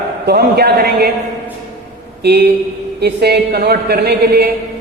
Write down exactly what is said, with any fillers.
तो हम क्या करेंगे कि इसे कन्वर्ट करने के लिए